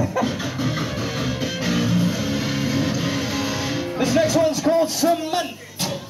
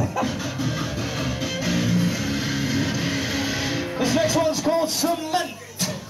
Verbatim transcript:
This next one's called Cement.